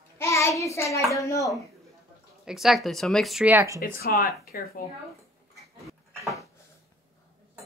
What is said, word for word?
Hey, I just said I don't know. Exactly, so mixed reactions. It's hot. Careful.